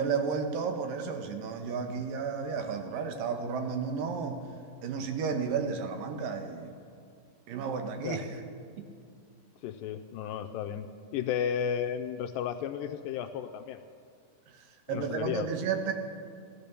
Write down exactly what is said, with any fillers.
Le he vuelto por eso, si no yo aquí ya había dejado de currar, estaba currando en uno, en un sitio de nivel de Salamanca y, y me he vuelto aquí. Sí, sí, no, no, está bien. Y de restauración me dices que llevas poco también. Empecé con diecisiete.